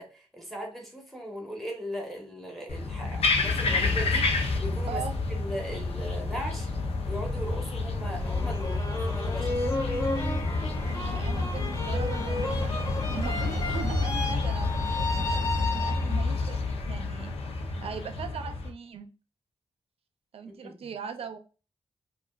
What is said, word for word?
اللي ساعات بنشوفهم ونقول ايه ال ال الح الناس الغريبة دي بيكونوا آه. ماسكين ال النعش ويقعدوا يرقصوا هم هم دول هم اللي باشوفهم. هيبقى فيها سبع سنين. طب انتي رحتي عزا